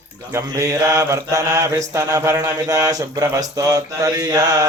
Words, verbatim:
गम्भीरावर्तनाभिस्तनभरणमिता शुभ्रवस्तोत्तरीया